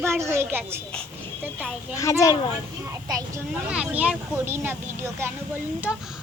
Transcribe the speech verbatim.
বার হয়ে গেছে তো তাই হাজার বার তাই জন্য আমি আর করি না ভিডিও। কেন বলুন তো,